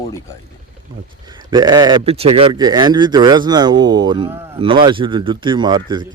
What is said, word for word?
ਪੌੜੀ ਖਾਈ ਤੇ ਇਹ ਪਿੱਛੇ ਕਰਕੇ ਇੰਜ ਵੀ ਤੇ ਹੋਇਆ ਸੀ ਨਾ ਉਹ ਨਵਾਂ ਸ਼ੁਰੂ ਜੁੱਤੀ ਮਾਰਤੇ ਸੀ